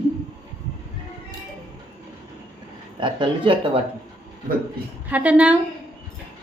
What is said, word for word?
একটা লিচু একটা বাটি হাতে নাও